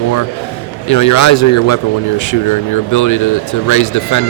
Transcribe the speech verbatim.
more. You know, your eyes are your weapon when you're a shooter, and your ability to, to raise defenders.